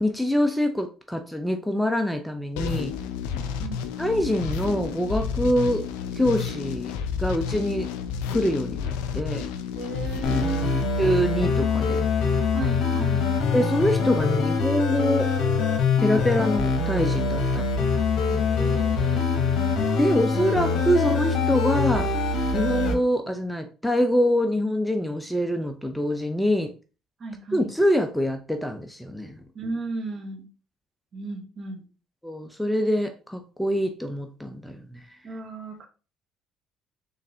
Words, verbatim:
日常生活に困らないために、タイ人の語学教師がうちに来るようになって、週にとかで。で、その人がね、日本語ペラペラのタイ人だった。で、おそらくその人が日本語、あ、じゃない、タイ語を日本人に教えるのと同時に、はい多は分い。通訳やってたんですよね。うーん。うんうん。そう、それでかっこいいと思ったんだよね。ああ、か